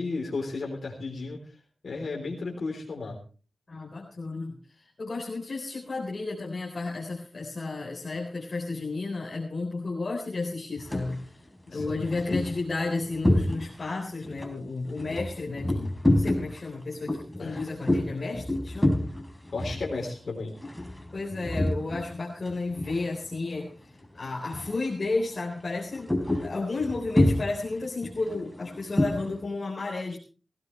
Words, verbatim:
ou seja muito ardidinho, é bem tranquilo de tomar. Ah, bacana. Eu gosto muito de assistir quadrilha também, a fa- essa, essa, essa época de festa junina é bom porque eu gosto de assistir, sabe? Eu gosto de ver a criatividade, assim, nos, nos passos, né? O, o mestre, né? que- Não sei como é que chama, a pessoa que conduz a quadrilha, mestre que chama? Eu acho que é mestre também. Pois é, eu acho bacana em ver, assim, a, a fluidez, sabe? Parece, alguns movimentos parecem muito assim, tipo, as pessoas levando como uma maré de